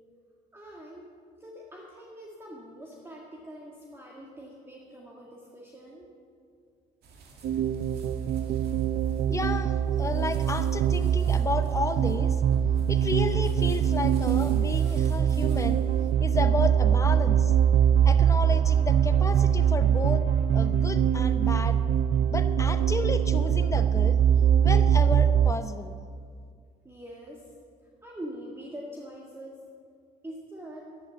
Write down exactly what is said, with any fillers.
And so the, I think it's the most practical and inspiring takeaway from our discussion. Yeah, uh, like after thinking about all this, it really feels like uh, being a human is about a balance, acknowledging the capacity for both uh, good and bad, but actively choosing the good whenever possible. Yes, and maybe the choices is that